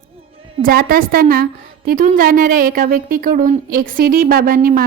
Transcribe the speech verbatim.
जात असताना तिथून जाणाऱ्या एका व्यक्तीकडून एक सीडी बाबांनी